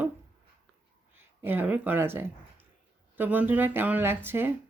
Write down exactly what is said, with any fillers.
এভাবে করা যায়। তো বন্ধুরা, কেমন লাগছে